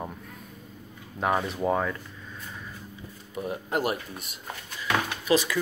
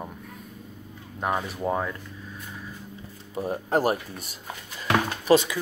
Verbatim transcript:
um, not as wide, but I like these. Plus